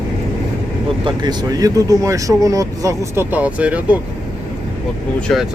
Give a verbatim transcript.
От такий свій. Їду, думаю, що воно за густота, оцей рядок. От, виходить,